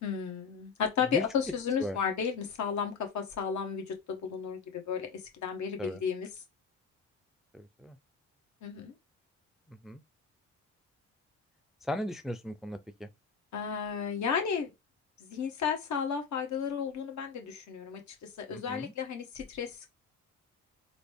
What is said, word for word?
Hımm. Hatta bir Birçok etkisi atasözümüz var. var değil mi? "Sağlam kafa sağlam vücutta bulunur." gibi böyle eskiden beri Tabii. bildiğimiz. Tabii, tabii. Hı hı. Hı hı. Sen ne düşünüyorsun bu konuda peki? Aaa, yani, zihinsel sağlığa faydaları olduğunu ben de düşünüyorum açıkçası. Hı hı. Özellikle, hani, stres